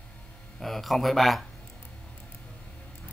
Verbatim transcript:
không phẩy ba.